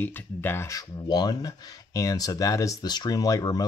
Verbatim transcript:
eight dash one, and so that is the Streamlight remote